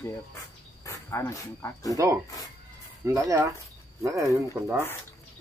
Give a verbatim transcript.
Kìa, cái này cũng cắt. Không to, không đá ra, đá ra nhưng còn đó.